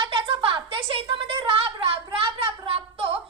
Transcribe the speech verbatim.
त्याचा बाप त्या शेतामध्ये राब राब राब राब राबतो